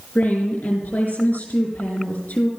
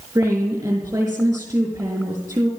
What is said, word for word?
Drain and place in a stew pan with two